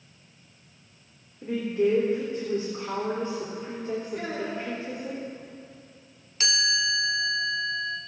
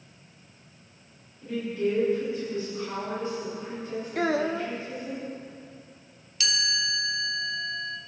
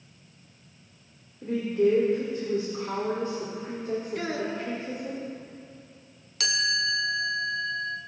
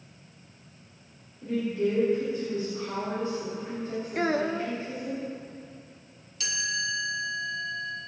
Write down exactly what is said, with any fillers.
We give to his cowardice the pretext of patriotism?